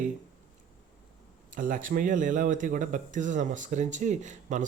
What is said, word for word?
లక్ష్మయ్య లీలావతి కూడా భక్తితో నమస్కరించి మనసు